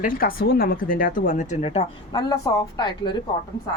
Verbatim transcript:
കസവും നമുക്ക് ഇതിൻ്റെ അകത്ത് വന്നിട്ടുണ്ട് കേട്ടോ. നല്ല സോഫ്റ്റ് ആയിട്ടുള്ളൊരു കോട്ടൺ സാരി.